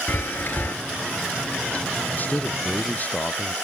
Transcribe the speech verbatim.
Is it a baby stopping?